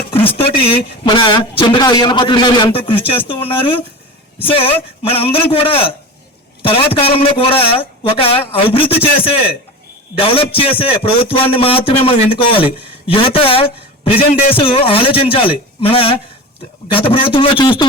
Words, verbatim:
కృషి తోటి మన చంద్రగా అయ్యన్నపాత్రుడు గారు ఎంతో కృషి చేస్తూ ఉన్నారు. సో మన అందరం కూడా తర్వాత కాలంలో కూడా ఒక అభివృద్ధి చేసే డెవలప్ చేసే ప్రభుత్వాన్ని మాత్రమే మనం ఎన్నుకోవాలి. యువత ప్రజెంట్ డేస్ ఆలోచించాలి. మన గత ప్రభుత్వంలో చూస్తూ